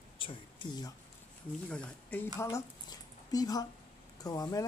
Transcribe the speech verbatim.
除 D 啦。咁呢個就係 A part 啦。B part 佢話咩咧？